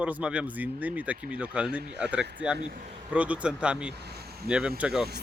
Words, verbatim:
porozmawiam z innymi takimi lokalnymi atrakcjami, producentami, nie wiem czego,